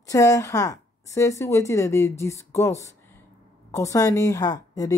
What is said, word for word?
tell her say see wetin they dey discuss concerning her. They